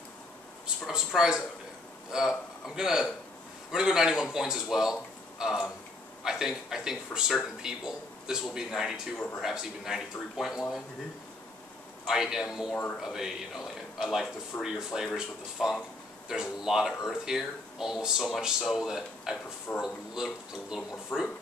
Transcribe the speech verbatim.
I'm surprised. Uh, I'm gonna I'm gonna go ninety-one points as well. Um, I think I think for certain people this will be ninety-two or perhaps even ninety-three point line. Mm-hmm. I am more of a you know like a, I like the fruitier flavors with the funk. There's a lot of earth here, almost so much so that I prefer a little a little more fruit.